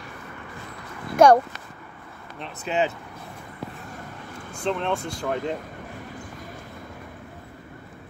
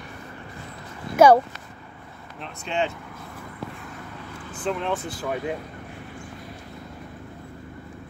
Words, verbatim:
Go. Not scared. Someone else has tried it.